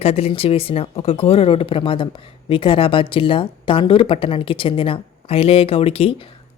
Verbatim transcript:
కదిలించి వేసిన ఒక ఘోర రోడ్డు ప్రమాదం. వికారాబాద్ జిల్లా తాండూరు పట్టణానికి చెందిన ఐలయ్య గౌడికి